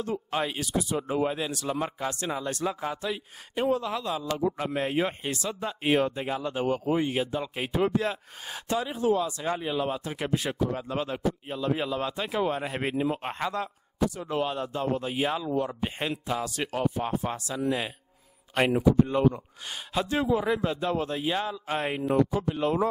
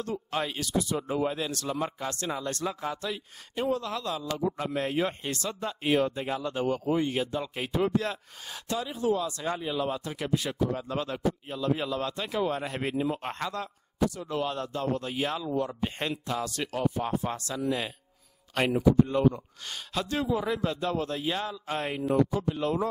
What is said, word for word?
ay isku soo dhawaadeen isla markaasina la isla qaatay in wada hadal lagu dhameeyo xiisadda iyo dagaalada waqooyiga dalka Itoobiya taariikhdu waa sagaal iyo labaatanka bisha koowaad labada kun iyo laba iyo labaatanka waana habeenimo axada kusoo dhawaada daawadayaal warbixintaasi oo faahfaahsan aynu ku bilowno haddii ugu horreyn baa daawadayaal aynu ku bilowno